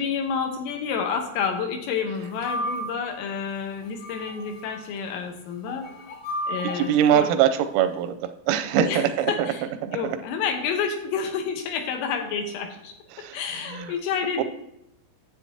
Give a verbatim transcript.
iki bin yirmi altı geliyor. Az kaldı. üç ayımız var. Burada e, listelenecekler şehir arasında. E, iki bin yirmi altıya daha çok var bu arada. Yok. Hemen göz açıp kapayıncaya kadar geçer. üç ay dedi.